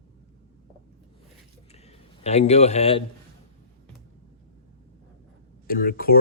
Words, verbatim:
I can go ahead and record